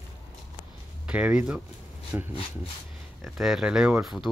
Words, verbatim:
Kevito. Este es el relevo del futuro.